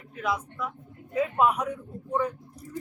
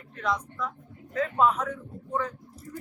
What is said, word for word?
একটি রাস্তা, এই পাহাড়ের উপরে